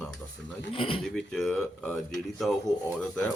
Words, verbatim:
ਦੱਸਣਾ ਜੀ ਇਹਦੇ ਵਿੱਚ ਜਿਹੜੀ ਤਾਂ ਉਹ ਔਰਤ ਹੈ